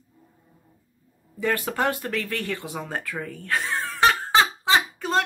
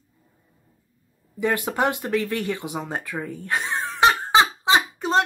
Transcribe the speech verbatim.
There's supposed to be vehicles on that tree.